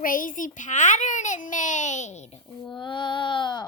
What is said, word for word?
crazy pattern it made. Whoa.